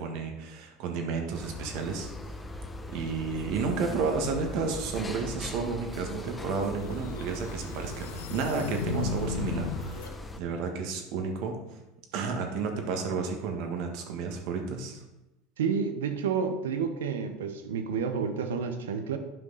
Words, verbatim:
pone condimentos especiales. Y, y nunca he probado, o sea, neta, sus hamburguesas son únicas, nunca he probado ninguna hamburguesa que se parezca, nada que tenga un sabor similar. De verdad que es único. ¿A ti no te pasa algo así con alguna de tus comidas favoritas? Sí, de hecho, te digo que pues mi comida favorita son las chanclas.